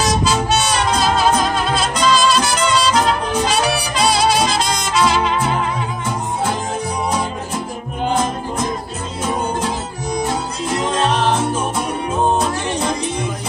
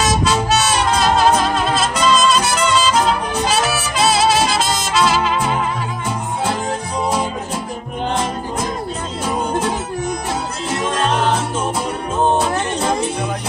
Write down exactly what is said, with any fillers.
Llorando por lo que